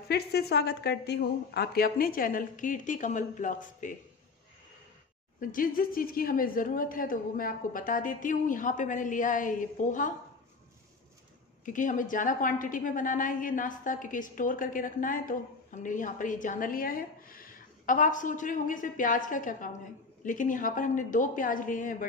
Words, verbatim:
फिर से स्वागत करती हूँ आपके अपने चैनल कीर्ति कमल ब्लॉग्स पे। तो जिस जिस चीज़ की हमें ज़रूरत है तो वो मैं आपको बता देती हूँ। यहाँ पे मैंने लिया है ये पोहा, क्योंकि हमें ज़्यादा क्वांटिटी में बनाना है ये नाश्ता, क्योंकि स्टोर करके रखना है, तो हमने यहाँ पर ये ज़्यादा लिया है। अब आप सोच रहे होंगे इसमें प्याज का क्या काम है, लेकिन यहाँ पर हमने दो प्याज लिए हैं